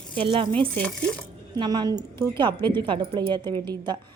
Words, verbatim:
எல்லாமே சேர்த்து நம்ம தூக்கி அப்படியே தூக்கி அடுப்பில் ஏற்ற வேண்டியது தான்.